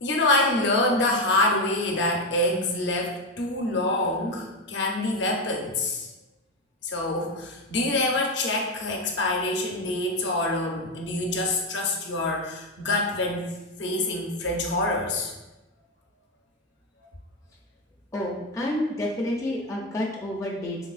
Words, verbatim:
You know, I learned the hard way that eggs left too long can be weapons. So, do you ever check expiration dates, or um, do you just trust your gut when facing fridge horrors? Oh, I'm definitely a gut over dates